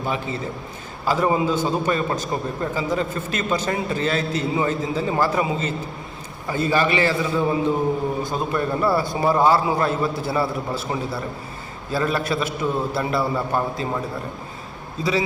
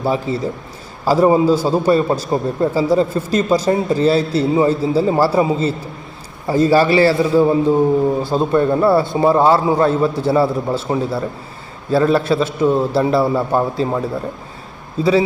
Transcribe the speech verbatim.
ಬಾಕಿ ಇದೆ. ಅದರ ಒಂದು ಸದುಪಯೋಗ ಪಡಿಸ್ಕೋಬೇಕು. ಯಾಕಂದರೆ ಫಿಫ್ಟಿ ಪರ್ಸೆಂಟ್ ರಿಯಾಯಿತಿ ಇನ್ನೂ ಐದು ದಿನದಲ್ಲಿ ಮಾತ್ರ ಮುಗಿಯಿತು. ಈಗಾಗಲೇ ಅದರದ್ದು ಒಂದು ಸದುಪಯೋಗನ ಸುಮಾರು ಆರುನೂರ ಐವತ್ತು ಜನ ಅದರ ಬಳಸ್ಕೊಂಡಿದ್ದಾರೆ. ಎರಡು ಲಕ್ಷದಷ್ಟು ದಂಡವನ್ನು ಪಾವತಿ ಮಾಡಿದ್ದಾರೆ. ಇದರಿಂದ